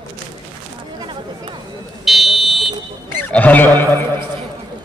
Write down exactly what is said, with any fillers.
Halo.